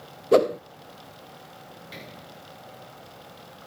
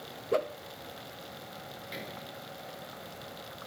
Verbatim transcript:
(no speech)